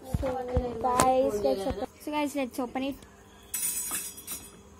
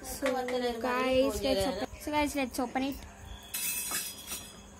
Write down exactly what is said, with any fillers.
So guys, let's open. So guys, let's open it.